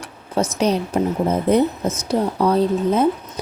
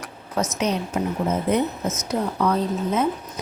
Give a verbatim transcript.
First add பண்ணக்கூடாது. First ஆயிலில்